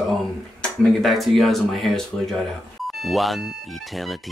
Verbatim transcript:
Um, I'm gonna get back to you guys when my hair is fully dried out. One eternity